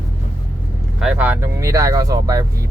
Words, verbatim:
ใครผ่านตรงนี้ได้ก็สอบใบขับขี่